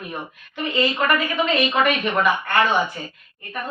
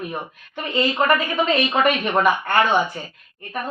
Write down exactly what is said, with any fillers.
প্রিয়। তবে এই কটা দেখে তোমরা এই কটাই ভেবো না, আরো আছে। এটা